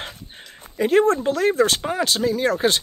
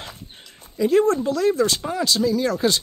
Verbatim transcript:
And you wouldn't believe the response. I mean, you know, because